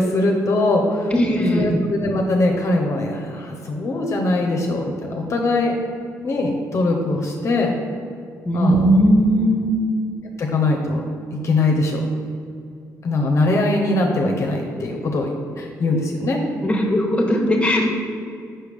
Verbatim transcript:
すると、うんそれはそれでまたね、彼も「いや、そうじゃないでしょ」みたいな。お互いに努力をして、うーあの、ん。やってかないといけないでしょ。なんか馴れ合いになってはいけないっていうことを言うんですよね。なるほどね。